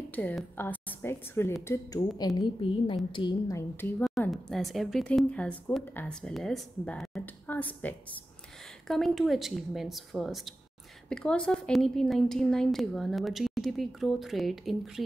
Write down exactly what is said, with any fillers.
aspects related to N E P nineteen ninety-one, as everything has good as well as bad aspects. Coming to achievements first. Because of N E P nineteen ninety-one, our G D P growth rate increased